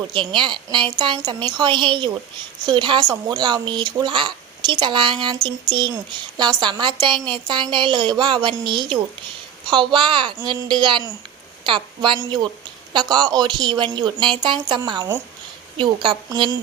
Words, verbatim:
อย่างเงี้ยนายจ้างจะไม่ค่อยให้หยุดคือถ้าสมมุติเรามีธุระที่จะลางานจริงๆเราสามารถแจ้งนายจ้างได้เลยว่าวันนี้หยุดเพราะว่าเงินเดือนกับวันหยุดแล้วก็ โอ ที วันหยุดนายจ้างจะเหมาอยู่กับเงิน